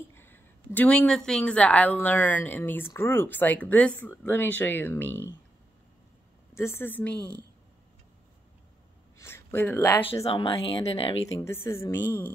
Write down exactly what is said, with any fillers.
doing the things that I learn in these groups. Like this, let me show you me. This is me. With lashes on my hand and everything. This is me.